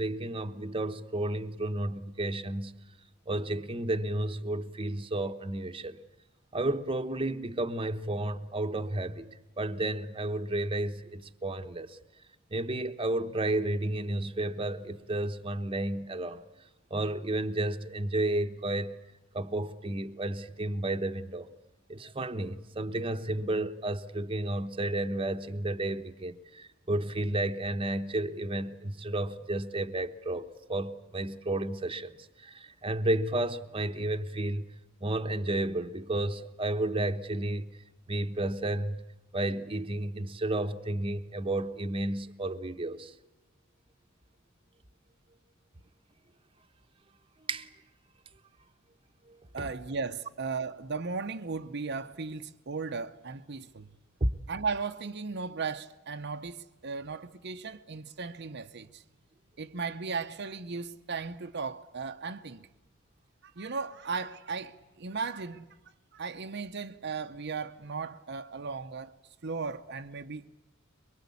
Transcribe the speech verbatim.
Waking up without scrolling through notifications or checking the news would feel so unusual. I would probably pick up my phone out of habit, but then I would realize it's pointless. Maybe I would try reading a newspaper if there's one lying around, or even just enjoy a quiet cup of tea while sitting by the window. It's funny, something as simple as looking outside and watching the day begin would feel like an actual event instead of just a backdrop for my scrolling sessions. And breakfast might even feel more enjoyable because I would actually be present while eating instead of thinking about emails or videos. Uh, yes, uh, the morning would be uh, feels older and peaceful. And I was thinking no brushed and notice uh, notification instantly message. It might be actually gives time to talk uh, and think. You know, I I imagine I imagine uh, we are not uh, a longer, slower, and maybe